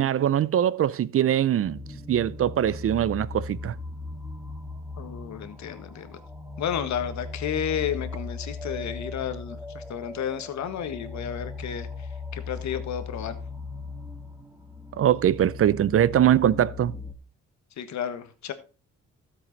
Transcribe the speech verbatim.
algo, no en todo, pero sí tienen cierto parecido en algunas cositas. Oh, entiendo, entiendo. Bueno, la verdad que me convenciste de ir al restaurante venezolano y voy a ver qué, qué platillo puedo probar. Ok, perfecto. Entonces estamos en contacto. Sí, claro. Chao.